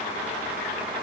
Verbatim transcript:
(no speech)